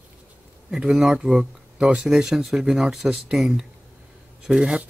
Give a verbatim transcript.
it will not work. The oscillations will be not sustained. So you have